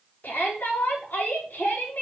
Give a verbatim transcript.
ten thousand? Are you kidding me?